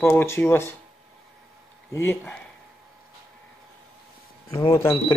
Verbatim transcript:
получилось. И ну вот он